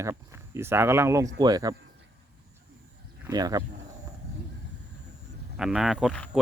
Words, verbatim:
ครับอีสากำลังลงกล้วยครับเนี่ยครับอนาคตกล้วย